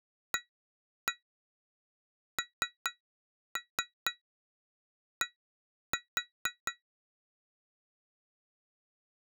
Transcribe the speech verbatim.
(no speech)